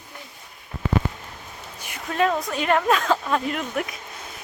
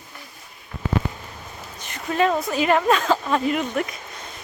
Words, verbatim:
Şükürler olsun İrem'le ayrıldık.